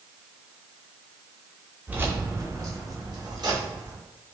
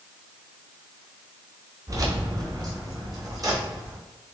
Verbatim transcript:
(no speech)